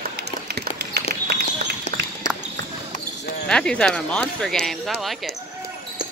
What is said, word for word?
Matthew's having monster games. I like it.